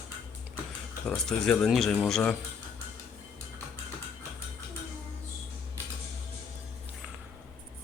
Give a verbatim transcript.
Teraz to jest jeden niżej może.